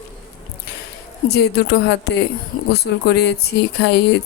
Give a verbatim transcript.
যে দুটো হাতে গোসল করিয়েছি, খাইয়েছি।